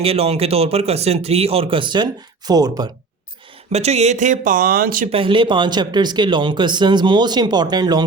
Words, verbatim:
Long के तौर पर क्वेश्चन थ्री और क्वेश्चन फोर पर। बच्चों ये थे पांच पहले पांच चैप्टर्स के long questions, most important long